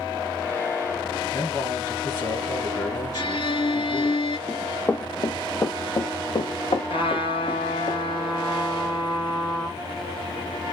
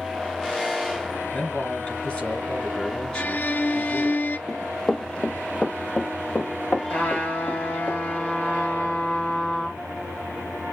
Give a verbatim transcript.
Involved to put out all the very ones you